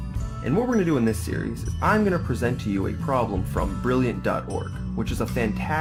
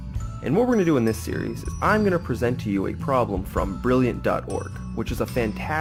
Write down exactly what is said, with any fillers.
And what we're going to do in this series is I'm going to present to you a problem from Brilliant dot org, which is a fantastic